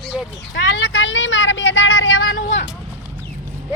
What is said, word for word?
કાલ ના કાલ નહીં મારે બે દાડા રહેવાનું હો